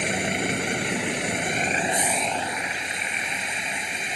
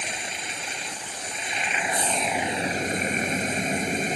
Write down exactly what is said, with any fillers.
(no speech)